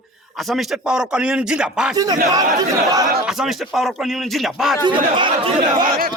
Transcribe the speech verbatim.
Assam state power of Karna union জিন্দাবাদ, Assam state power of Karna union জিন্দাবাদ।